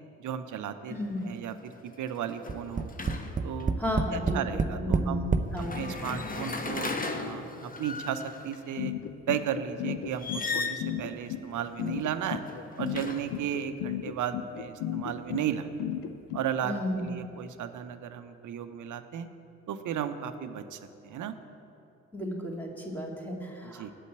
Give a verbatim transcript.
जो हम चलाते रहते हैं या फिर कीपैड वाली फ़ोन हो, तो हाँ, काफ़ी हाँ, अच्छा बिल्कुल। रहेगा। तो हम अपने हाँ। स्मार्टफ़ोन को अ, अपनी इच्छाशक्ति से तय कर लीजिए कि हमको सोने से पहले इस्तेमाल में नहीं लाना है और जगने के एक घंटे बाद में इस्तेमाल में नहीं लाना है। और अलार्म के लिए हुँ। कोई साधन अगर हम प्रयोग में लाते हैं, तो फिर हम काफ़ी बच सकते हैं, है ना? बिल्कुल, अच्छी बात है। जी।